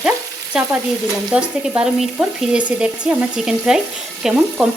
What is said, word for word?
চাপা দিয়ে দিলাম। দশ থেকে বারো মিনিট পর ফিরে এসে দেখছি আমার চিকেন ফ্রাই কেমন কম